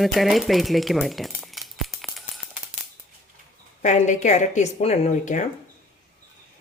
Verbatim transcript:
തണുക്കാനായി പ്ലേറ്റിലേക്ക് മാറ്റാം. പാനിലേക്ക് അര ടീസ്പൂൺ എണ്ണ ഒഴിക്കാം.